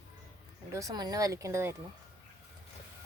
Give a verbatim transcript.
രണ്ട് ദിവസം മുന്നേ വലിക്കേണ്ടതായിരുന്നു.